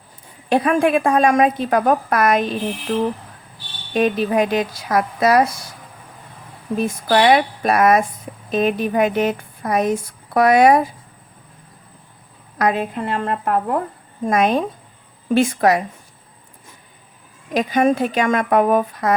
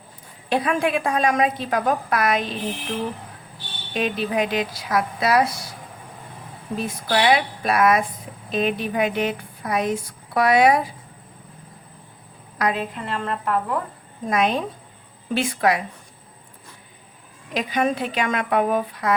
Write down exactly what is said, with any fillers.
এখান থেকে তাহলে আমরা কি পাবো, পাই ইন্টু এ ডিভাইডেড সাতাশ বি স্কোয়ার প্লাস এ ডিভাইডেড ফাইভ স্কোয়ার, আর এখানে আমরা পাবো নাইন বি স্কোয়ার। এখান থেকে আমরা পাবো